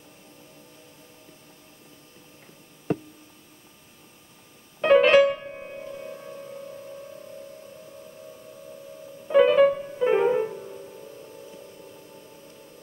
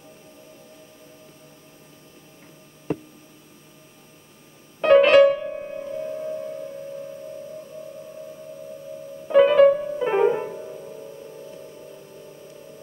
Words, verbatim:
(no speech)